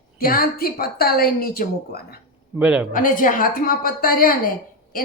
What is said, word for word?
ત્યાંથી પત્તા લઈને નીચે મૂકવાના. બરાબર. અને જે હાથમાં પત્તા રહ્યા ને